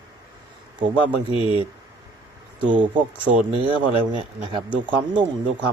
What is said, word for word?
ผมว่าบางทีดูพวกโซนเนื้อพวกอะไรพวกนี้นะครับดูความนุ่มดูความ